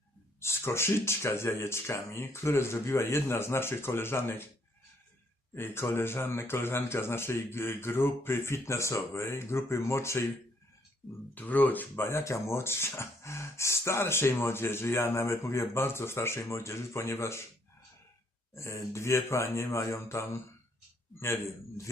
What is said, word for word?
z koszyczka z jajeczkami, które zrobiła jedna z naszych koleżanek, koleżan, koleżanka z naszej grupy fitnessowej, grupy młodszej, wróć, ba jaka młodsza, starszej młodzieży, ja nawet mówię bardzo starszej młodzieży, ponieważ dwie panie mają tam, nie wiem, dwie